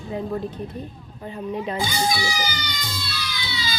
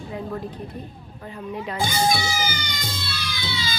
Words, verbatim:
Rainbow दिखी थी और हमने डांस भी किए थे।